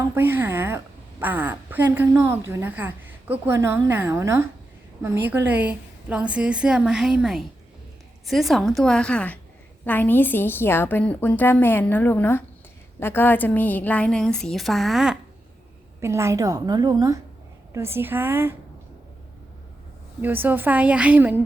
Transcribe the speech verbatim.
น้องไปหาอ่าเพื่อนข้างนอกอยู่นะคะก็กลัวน้องหนาวเนาะมามีก็เลยลองซื้อเสื้อมาให้ใหม่ซื้อสองตัวค่ะลายนี้สีเขียวเป็นอุลตร้าแมนเนาะลูกเนาะแล้วก็จะมีอีกลายหนึ่งสีฟ้าเป็นลายดอกเนาะลูกเนาะดูสิคะอยู่โซฟายายเหมือน